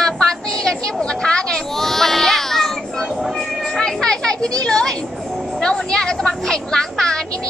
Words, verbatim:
ปาร์ตี้กันที่หมูกระทะไงวันนี้ใช่ใช่ใช่ที่นี่เลยแล้ววันนี้เราจะมาแข่งล้างตาที่นี่